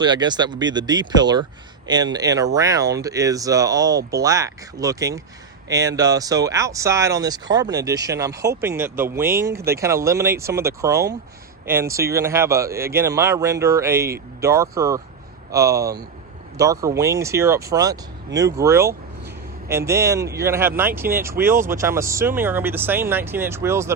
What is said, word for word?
I guess that would be the D pillar, and, and around is uh, all black looking. And uh, so outside on this Carbon Edition, I'm hoping that the wing, they kind of eliminate some of the chrome. And so you're going to have, a again, in my render, a darker, um, darker wings here up front, new grille. And then you're going to have nineteen inch wheels, which I'm assuming are going to be the same nineteen inch wheels that